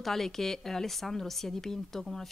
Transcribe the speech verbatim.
tale che eh, Alessandro sia dipinto come una